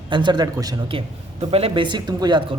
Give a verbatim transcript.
Answer that question, okay. तो पहले basic तुमको याद करो,